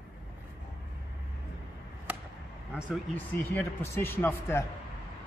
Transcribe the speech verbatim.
Uh, so you see here the position of the